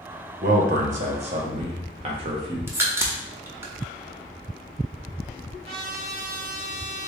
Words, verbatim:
Well, Bert said suddenly, after a few...